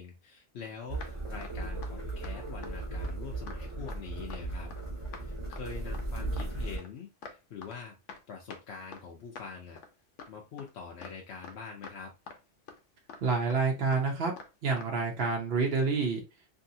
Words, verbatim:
แล้วรายการพอดแคสต์วรรณกรรมร่วมสมัยพวกนี้เนี่ยครับเคยนำความคิดเห็นหรือว่าประสบการณ์ของผู้ฟังอ่ะมาพูดต่อในรายการบ้างไหมครับหลายรายการนะครับอย่างรายการ Readerly